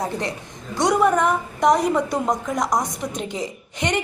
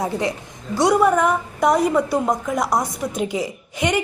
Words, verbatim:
ಗುರುವಾರ ತಾಯಿ ಮತ್ತು ಮಕ್ಕಳ ಆಸ್ಪತ್ರೆಗೆ ಹೆರಿಗೆ